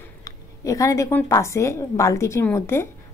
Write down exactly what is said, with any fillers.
এখানে দেখুন পাশে বালতিটির মধ্যে